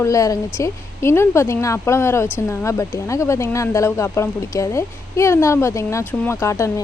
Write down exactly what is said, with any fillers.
உள்ளே இறங்குச்சு. இன்னொன்று பார்த்திங்கன்னா அப்பளம் வேறு வச்சுருந்தாங்க. பட் எனக்கு பார்த்திங்கன்னா அந்தளவுக்கு அப்பளம் பிடிக்காது. இருந்தாலும் பார்த்திங்கன்னா சும்மா காட்டன்